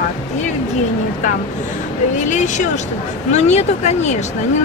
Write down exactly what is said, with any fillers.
Евгений там или еще что-то. Но нету, конечно.